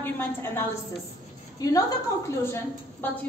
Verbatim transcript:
argument analysis. You know the conclusion, but you